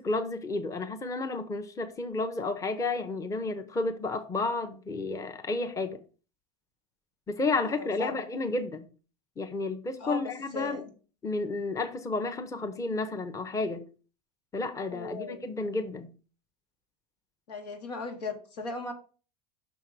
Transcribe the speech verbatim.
جلوفز في ايده. انا حاسه ان هم لو ما كانوش لابسين جلوفز او حاجه يعني ايدهم يتتخبط بقى في بعض اي حاجه. بس هي على فكره لعبه قديمه جدا، يعني البيسبول لعبه من ألف وسبعمية وخمسة وخمسين مثلا او حاجه، فلا ده قديمه جدا جدا. لا دي قديمة قوي بجد، تصدق ما